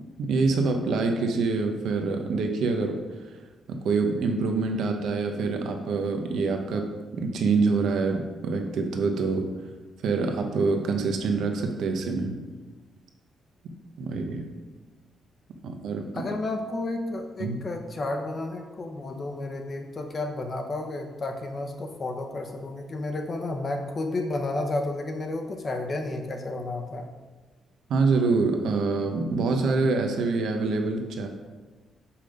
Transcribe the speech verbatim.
यही सब अप्लाई कीजिए, फिर देखिए अगर कोई इम्प्रूवमेंट आता है या फिर आप ये आपका चेंज हो रहा है व्यक्तित्व, तो फिर आप कंसिस्टेंट रख सकते हैं इसे में। वही। और अगर मैं आपको एक एक चार्ट बनाने को बोलूँ मेरे लिए, तो क्या आप बना पाओगे ताकि मैं उसको फॉलो कर सकूँ? क्योंकि मेरे को ना, मैं खुद भी बनाना चाहता हूँ लेकिन मेरे को कुछ आइडिया नहीं है कैसे बनाता है। हाँ ज़रूर, अ, बहुत सारे ऐसे भी अवेलेबल